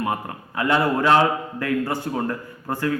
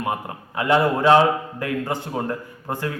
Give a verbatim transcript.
മാത്രം. അല്ലാതെ ഒരാളുടെ ഇൻട്രസ്റ്റ് കൊണ്ട് പ്രസവി